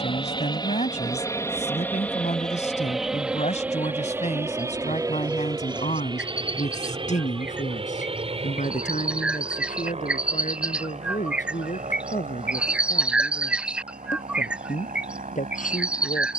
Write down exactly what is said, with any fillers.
buttons, then branches, slipping from under the stake, would brush George's face and strike my hands and arms with stinging force. And by the time we had secured the required number of roots, we were covered with fiery webs. The fact that she walks